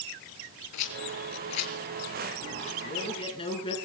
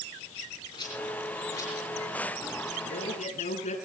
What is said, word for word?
Get no grip.